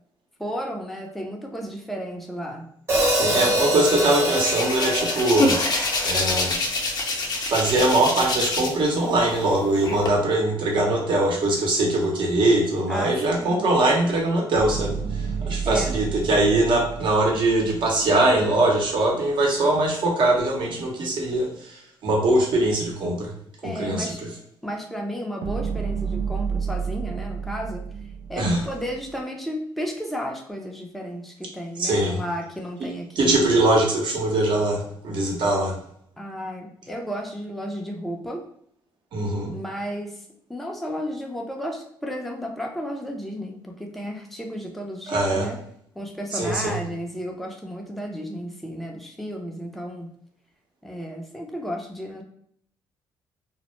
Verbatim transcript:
Foram, né? Tem muita coisa diferente lá. É, uma coisa que eu tava pensando era, tipo, é, fazer a maior parte das compras online logo e mandar pra entregar no hotel. As coisas que eu sei que eu vou querer e tudo mais, já compro online e entrego no hotel, sabe? Acho que facilita, é. que aí na, na hora de, de passear em loja, shopping, vai só mais focado realmente no que seria uma boa experiência de compra com é, criança. Mas, mas pra mim, uma boa experiência de compra, sozinha, né, no caso... É poder justamente pesquisar as coisas diferentes que tem, né? Lá que não tem aqui. Que tipo de loja que você costuma viajar lá, visitar lá? Ah, eu gosto de loja de roupa, uhum. mas não só loja de roupa, eu gosto, por exemplo, da própria loja da Disney, porque tem artigos de todos os tipos, ah, é? né? Com os personagens, sim, sim. e eu gosto muito da Disney em si, né? Dos filmes, então é, sempre gosto de ir, né?